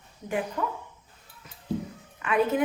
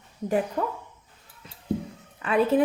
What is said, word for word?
দেখো আর এখানে